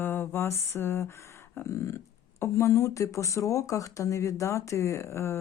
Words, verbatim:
вас обманути по сроках та не віддати